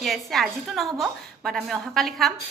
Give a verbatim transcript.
Yes, আজি তো নহব, but আমি অহাকালি খাম।